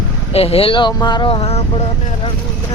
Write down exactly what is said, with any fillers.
એ hello મારો સાંભળો ને